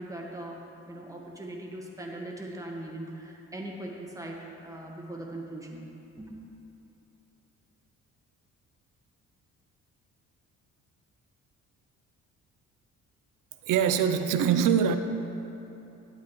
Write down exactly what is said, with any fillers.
got the you know opportunity to spend a little time leaving any quick insight uh, before the conclusion. Yeah, so to, to conclude,